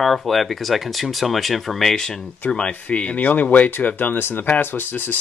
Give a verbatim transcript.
powerful at because I consume so much information through my feed. And the only way to have done this in the past was just to